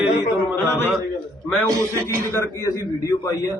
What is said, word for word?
ਜੀ ਤੁਹਾਨੂੰ ਮੈਂ ਉਸੇ ਚੀਜ਼ ਕਰਕੇ ਅਸੀਂ ਵੀਡੀਓ ਪਾਈ ਆ।